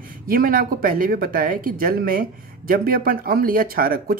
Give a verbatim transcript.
ये मैंने आपको पहले भी बताया है कि जल में जब भी अपन अम्ल या क्षारक कुछ